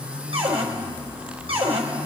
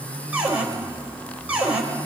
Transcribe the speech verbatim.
(no speech)